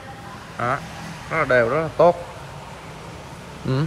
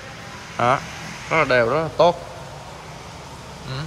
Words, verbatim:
Đó, rất là đều, rất là tốt. Ừ.